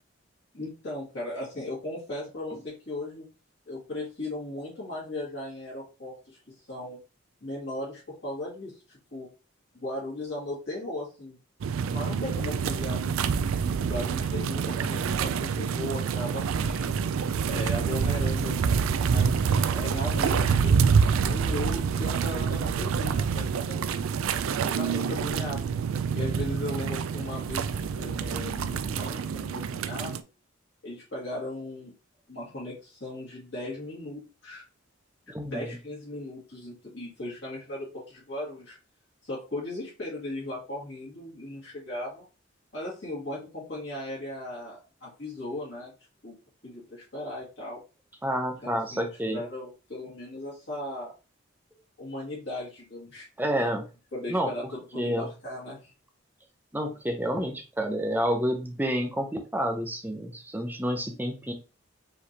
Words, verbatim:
Então, cara, assim, eu confesso pra você que hoje eu prefiro muito mais viajar em aeroportos que são menores por causa disso. Tipo, Guarulhos é o meu terror, assim. Mas não tem como eu fugir de Guarulhos terrível, né? Eu sempre vou, acaba é, aglomerando, assim. Mas é realmente um eu que é uma coisa que eu não tenho, exatamente linear. E às vezes eu lembro que uma vez é, eles pegaram uma conexão de dez minutos, tipo dez, Uhum. quinze minutos, e foi justamente no aeroporto de Guarulhos. Só ficou o desespero deles lá correndo e não chegavam. Mas assim, o bom é que a companhia aérea avisou, né? Tipo, pediu pra esperar e tal. Ah, Então tá, assim, eu saquei. espero pelo menos essa humanidade, digamos, É, poder não, esperar todo mundo porque embarcar, né? Não, porque realmente, cara, é algo bem complicado, assim. Se você não tiver esse tempinho.